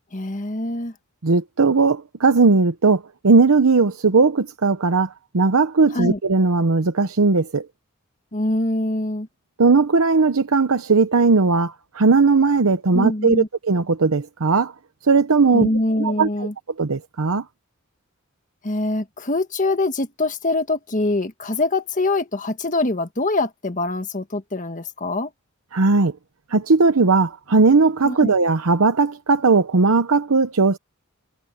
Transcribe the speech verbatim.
へえ。ずっと動かずにいると、エネルギーをすごく使うから、長くはい。続けるのは難しいんです。うーん。どのくらいの時間か知りたいのは、花の前で止うんまっているうん。時のことですか？それとうも別の場面ーん。のことですか？へえ、空中でじっとしてる時、風が強いとハチドリはどうやってバランスをとってるんですか？はい。ハチドリは羽の角はい。度や羽ばたき方を細かく調